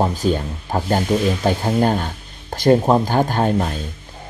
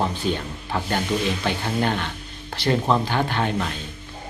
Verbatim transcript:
ความเสี่ยงผลักดันตัวเองไปข้างหน้าเผชิญความท้าทายใหม่